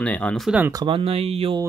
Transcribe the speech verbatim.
ね、あの普段買わないよ